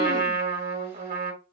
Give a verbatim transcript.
(no speech)